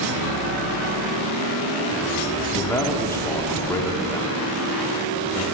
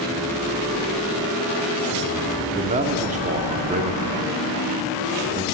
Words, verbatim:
The battle was fought on Breda Peak.